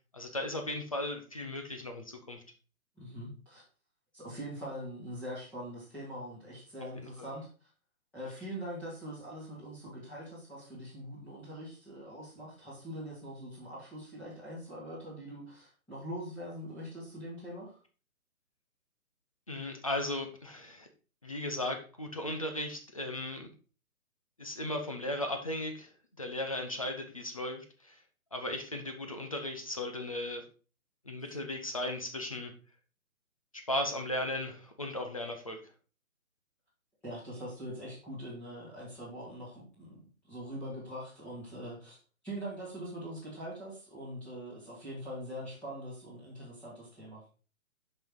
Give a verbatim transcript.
Also, da ist auf jeden Fall viel möglich noch in Zukunft. Mhm. Ist auf jeden Fall 'n 'n sehr spannendes Thema und echt sehr Auf jeden Fall. interessant. Äh, vielen Dank, dass du das alles mit uns so geteilt hast, was für dich 'n guten Unterricht, äh, ausmacht. Hast du denn jetzt noch so zum Abschluss vielleicht ein, zwei Wörter, die du noch loswerden möchtest zu dem Thema? Hm, also, wie gesagt, guter Unterricht, ähm, ist immer vom Lehrer abhängig. Der Lehrer entscheidet, wie's läuft. Aber ich finde, guter Unterricht sollte 'ne 'n Mittelweg sein zwischen Spaß am Lernen und auch Lernerfolg. Ja, das hast du jetzt echt gut in, äh, ein, zwei Worten noch, hm, so rübergebracht und, äh, vielen Dank, dass du das mit uns geteilt hast und, äh, ist auf jeden Fall 'n sehr spannendes und interessantes Thema.